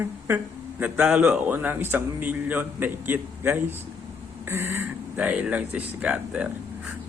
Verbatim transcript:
Natalo ako ng isang milyon. Nakikit guys. Dahil lang sa scatter.